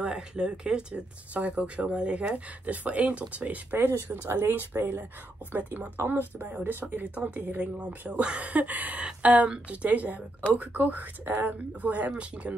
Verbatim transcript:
heel erg leuk is. Dat zag ik ook zomaar liggen. Dus voor één tot twee spelers. Dus je kunt alleen spelen of met iemand anders erbij. Oh, dit is wel irritant, die ringlamp zo. um, dus deze heb ik ook gekocht um, voor hem. Misschien kunnen